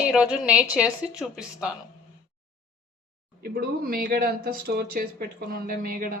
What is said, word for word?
ఈరోజు నెయ్యి చేసి చూపిస్తాను. ఇప్పుడు మేగడ అంతా స్టోర్ చేసి పెట్టుకొని ఉండే మేగడ